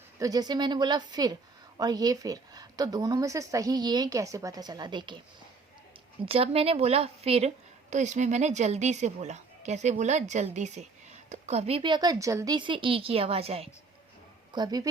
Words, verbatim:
तो जैसे मैंने बोला फिर और ये फिर, तो दोनों में से सही ये कैसे पता चला? देखिए, जब मैंने बोला फिर तो इसमें मैंने जल्दी से बोला। कैसे बोला? जल्दी से। तो कभी भी अगर जल्दी से ई की आवाज़ आए, कभी भी